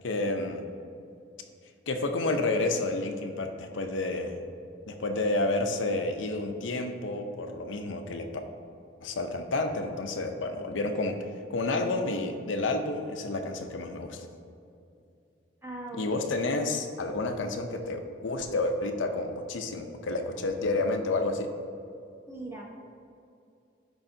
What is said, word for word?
que, que fue como el regreso de Linkin Park después de, después de haberse ido un tiempo por lo mismo que le pasó al cantante. Entonces, bueno, volvieron con, con un álbum y del álbum esa es la canción que más me gusta. Ah, ¿Y vos tenés alguna canción que te guste ahorita como muchísimo, que la escuches diariamente o algo así? mira,